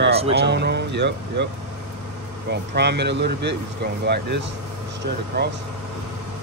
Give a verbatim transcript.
Switch on, on. Yep, yep. Gonna prime it a little bit. We're just gonna go like this, straight across.